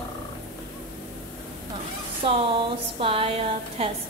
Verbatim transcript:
Saw Spire Test